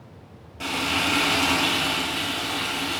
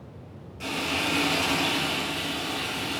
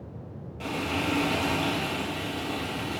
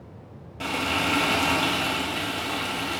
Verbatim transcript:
(no speech)